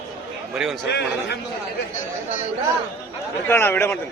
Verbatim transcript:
ಬರೀ ಒಂದು ಸ್ವಲ್ಪ ಮಾಡೋಣ. ವಿಡಿಯೋ ಮಾಡ್ತೀನಿ.